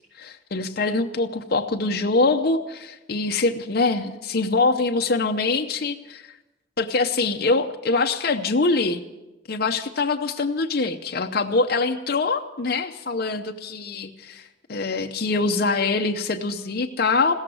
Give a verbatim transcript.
Eles perdem um pouco o foco do jogo e se, né, se envolvem emocionalmente. Porque assim, eu, eu acho que a Julie, eu acho que estava gostando do Jake. Ela acabou, ela entrou, né, falando que, é, que ia usar ele, seduzir e tal.